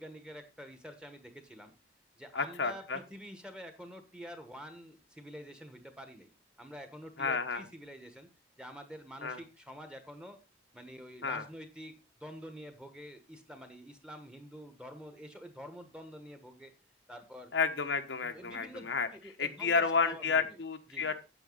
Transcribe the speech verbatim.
বৈজ্ঞানিকের একটা রিসার্চে আমি দেখেছিলাম যে আচ্ছা, আমরা আচ্ছা। পৃথিবী হিসাবে এখনো টিয়ার ওয়ান সিভিলাইজেশন হইতে পারি নাই। আমরা এখনো টিয়ার হ্যাঁ, থ্রি হ্যাঁ। সিভিলাইজেশন যে আমাদের হ্যাঁ। মানসিক সমাজ এখনো মানে ওই হ্যাঁ। রাজনৈতিক দ্বন্দ্ব নিয়ে ভোগে, ইসলাম মানে ইসলাম, হিন্দু ধর্ম এসব ধর্ম দ্বন্দ্ব নিয়ে ভোগে। তারপর একদম, একদম, একদম, বিভিন্ন একদম। হ্যাঁ, বি এই দ্বন্দ্বের টিয়ার ওয়ান, টিয়ার অভাব টু, জি। টিয়ার